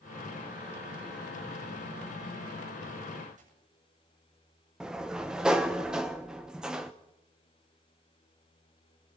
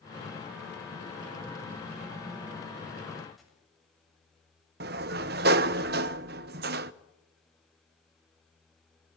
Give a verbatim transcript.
(no speech)